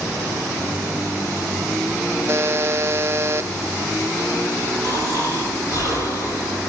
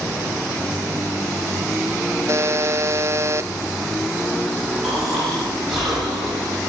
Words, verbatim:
(no speech)